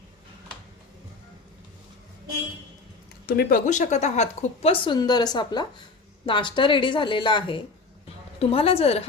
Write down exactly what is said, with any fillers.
तुम्ही बघू शकत आहात खूपच सुंदर असा आपला नाश्ता रेडी झालेला आहे। तुम्हाला जर